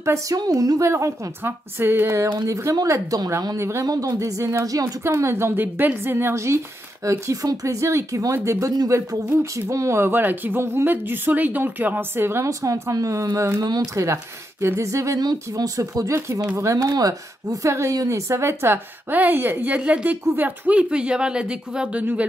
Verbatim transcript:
passion ou nouvelle rencontre. Hein. C'est, on est vraiment là-dedans, là. On est vraiment dans des énergies. En tout cas, on est dans des belles énergies euh, qui font plaisir et qui vont être des bonnes nouvelles pour vous, qui vont, euh, voilà, qui vont vous mettre du soleil dans le cœur. Hein. C'est vraiment ce qu'on est en train de me, me, me montrer là. Il y a des événements qui vont se produire, qui vont vraiment euh, vous faire rayonner. Ça va être, euh, ouais, il y, a, il y a de la découverte. Oui, il peut y avoir de la découverte de nouvelles